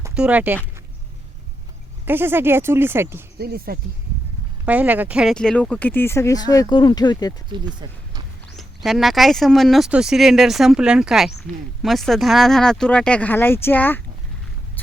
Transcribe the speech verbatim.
तुराट्या कशासाठी? या चुलीसाठी. चुलीसाठी पाहिलं का खेड्यातले लोक किती सगळी सोय करून ठेवतात चुलीसाठी. त्यांना काही संबंध नसतो सिलेंडर संपलं काय. मस्त धाना धाना तुराट्या घालायच्या